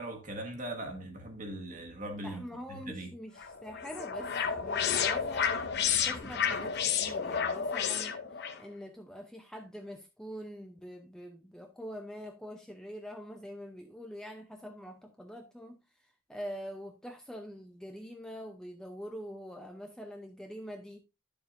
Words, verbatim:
والكلام ده لا، مش بحب ال- الرعب لا، اللي من ما هو الحتة مش دي. مش ساحرة بس، يعني مثلا تشمل حاجات كتير، يعني مثلا ان تبقى في حد مسكون ب- ب- بقوة ما، قوة شريرة هما زي ما بيقولوا يعني حسب معتقداتهم. آه وبتحصل جريمة وبيدوروا مثلا الجريمة دي